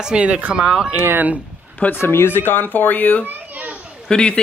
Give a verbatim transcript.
Asked me to come out and put some music on for you. Yeah. Who do you think?